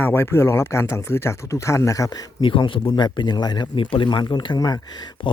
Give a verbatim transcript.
ไว้เพื่อรองรับการสั่งซื้อจากทุกๆท่านนะครับมีความสมบูรณ์แบบเป็นอย่างไรนะครับมีปริมาณค่อนข้างมากพอ